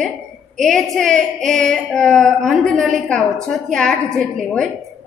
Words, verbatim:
એ છે એ અંધ નલિકાઓ છ થી આઠ જેટલી હોય